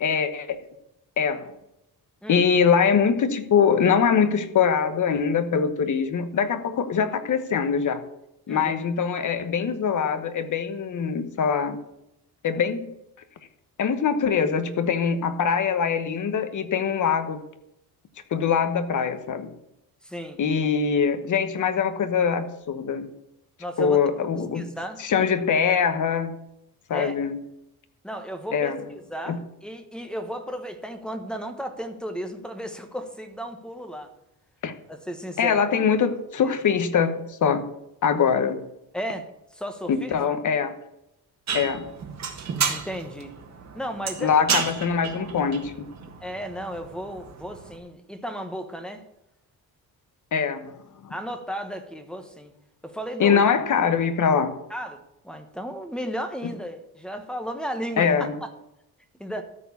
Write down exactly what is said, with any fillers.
É, é. Hum. E lá é muito, tipo, não é muito explorado ainda pelo turismo. Daqui a pouco já tá crescendo já. Hum. Mas, então, é bem isolado, é bem, sei lá, é bem... É muito natureza, tipo, tem um, a praia lá é linda e tem um lago, tipo, do lado da praia, sabe? Sim. E, gente, mas é uma coisa absurda. Nossa, tipo, eu vou ter que pesquisar. O chão de terra, sabe? É. Não, eu vou é. pesquisar e, e eu vou aproveitar enquanto ainda não tá tendo turismo para ver se eu consigo dar um pulo lá. Pra ser sincero. É, lá tem muito surfista só, agora. É? Só surfista? Então, é. É. Entendi. Não, mas... Lá é... acaba sendo mais um point. É, não, eu vou, vou sim. Itamambuca, né? É. Anotado aqui, vou sim. Eu falei do... E não é caro ir pra lá. Caro? Ué, então, melhor ainda. Já falou minha língua. É. ainda,